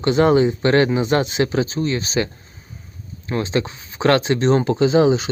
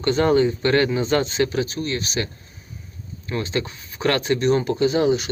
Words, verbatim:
Показали вперед-назад, все працює, все. Ось так вкратце бігом показали, що